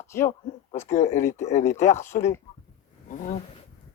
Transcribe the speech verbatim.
partir parce qu'elle était, elle était harcelée. Mmh.